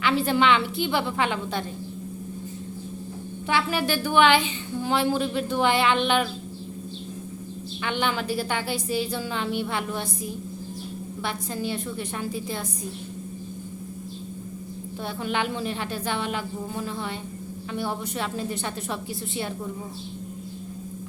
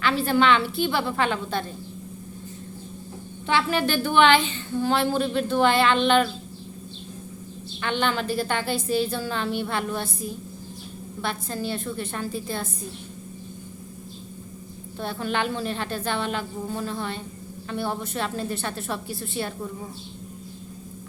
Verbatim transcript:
আমি যে মা আমি কীভাবে ফালাবো তারে। তো আপনাদের দোয়ায় ময় মুরব্বির দোয়ায় আল্লাহর আল্লাহ আমার দিকে তাকাইছে, এই জন্য আমি ভালো আছি, বাচ্চা নিয়ে সুখে শান্তিতে আছি। তো এখন লালমনিরহাটে যাওয়া লাগবো মনে হয়, আমি অবশ্যই আপনাদের সাথে সব কিছু শেয়ার করব।